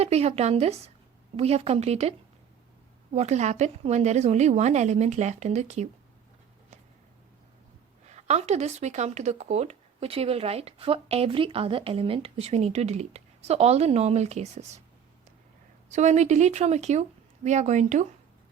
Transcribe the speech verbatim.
that we have done this, we have completed what will happen when there is only one element left in the queue. After this, we come to the code which we will write for every other element which we need to delete. So all the normal cases. So when we delete from a queue, we are going to